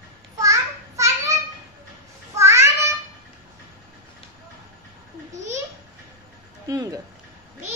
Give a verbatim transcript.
Ing.